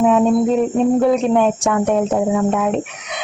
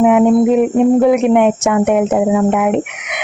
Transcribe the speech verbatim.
ನಿಮ್ಗೆ ನಿಮ್ಗಳಿಗಿನ್ನ ಹೆಚ್ಚ ಅಂತ ಹೇಳ್ತಾ ಇದ್ರು ನಮ್ಮ ಡ್ಯಾಡಿ.